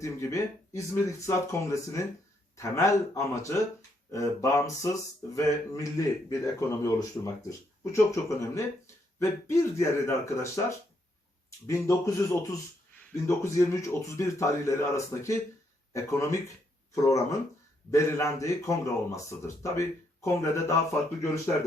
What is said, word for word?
Dediğim gibi İzmir İktisat Kongresi'nin temel amacı e, bağımsız ve milli bir ekonomi oluşturmaktır. Bu çok çok önemli. Ve bir diğeri de arkadaşlar bin dokuz yüz otuz bin dokuz yüz yirmi üç otuz bir tarihleri arasındaki ekonomik programın belirlendiği kongre olmasıdır. Tabii kongrede daha farklı görüşler de